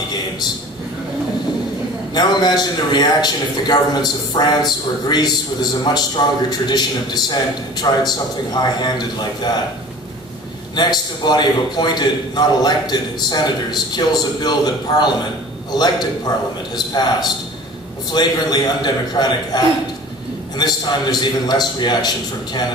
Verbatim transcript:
games. Now imagine the reaction if the governments of France or Greece, where there's a much stronger tradition of dissent, tried something high-handed like that. Next, a body of appointed, not elected, senators kills a bill that Parliament, elected Parliament, has passed, a flagrantly undemocratic act. And this time there's even less reaction from Canada.